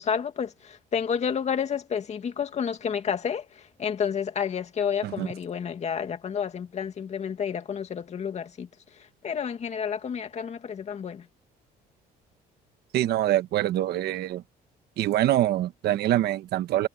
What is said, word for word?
salgo, pues tengo ya lugares específicos con los que me casé, entonces allá es que voy a Ujú. comer y bueno, ya, ya cuando vas en plan simplemente ir a conocer otros lugarcitos. Pero en general la comida acá no me parece tan buena. Sí, no, de acuerdo. Eh, y bueno, Daniela, me encantó hablar